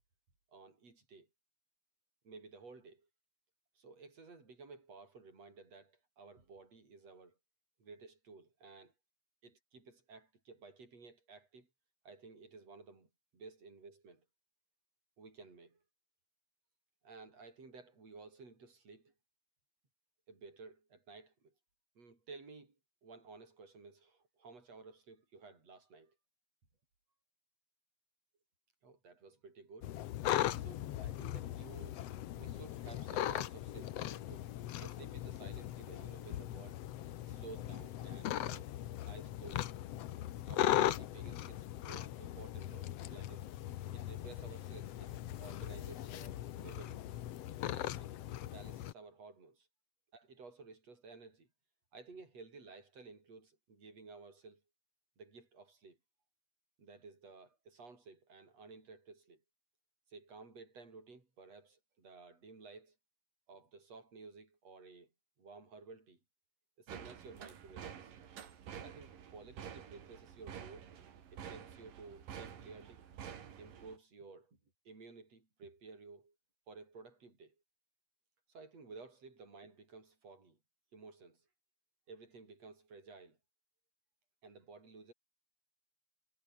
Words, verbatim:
on each day, maybe the whole day. So exercise become a powerful reminder that our body is our greatest tool, and it keep us active. By keeping it active, I think it is one of the best investment we can make. And I think that we also need to sleep a better at night. Mm, tell me one honest question is how much hour of sleep you had last night? Oh, that was pretty good. So I think that you we should have some hours of sleep because sleep is the silent signal when the world slows down and eyes close. Our sleeping is its important role, like it, it repairs our cells and organizes our memory and balances our hormones. And it also restores the energy. I think a healthy lifestyle includes giving ourselves the gift of sleep. That is the a sound sleep and uninterrupted sleep. Say calm bedtime routine, perhaps the dim lights of the soft music or a warm herbal tea signals your mind to relax. I think quality sleep refreshes your mood. It helps you to think clearly, improves your immunity, prepare you for a productive day. So I think without sleep, the mind becomes foggy, emotions, everything becomes fragile, and the body loses